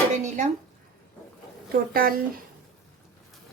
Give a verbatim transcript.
করে নিলাম। টোটাল